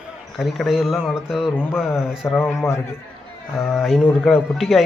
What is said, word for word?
கறிக்கடைகள்லாம் நடத்துறது ரொம்ப சிரமமாக இருக்குது. ஐநூறு கடை குட்டிக்கு